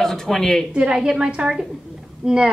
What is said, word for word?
two thousand twenty-eight. Did I hit my target? No.